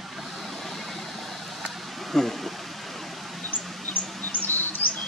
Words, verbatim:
Hmm.